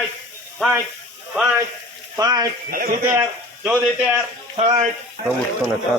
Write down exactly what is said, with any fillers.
પાંચ પાંચ પાંચ સિત્તેર ચૌદ સિત્તેર સાઠ